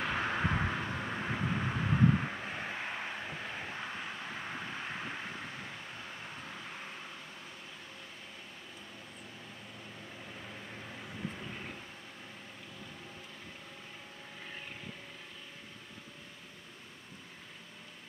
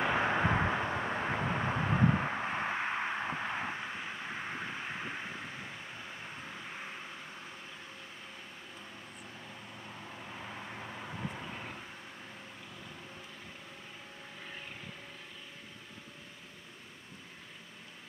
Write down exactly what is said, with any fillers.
(no speech)